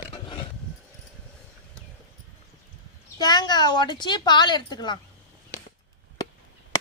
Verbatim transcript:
தேங்காய் உடைச்சி பால் எடுத்துக்கலாம்.